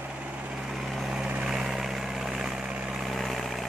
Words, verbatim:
(no speech)